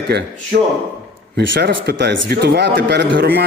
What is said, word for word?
Що? Він ще раз питає, звітувати перед громадою.